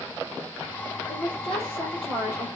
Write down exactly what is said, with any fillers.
With just some guitars,